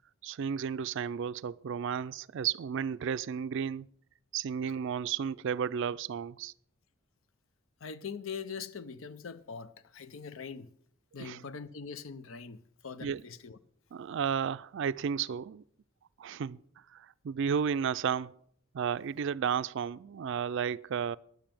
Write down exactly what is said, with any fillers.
swings into symbols of romance as women dress in green, singing monsoon flavored love songs. I think they just becomes a pot. I think rain. The important thing is in rain for that Yeah, festival. uh, I think so. Bihu in Assam, uh, it is a dance form uh, like uh,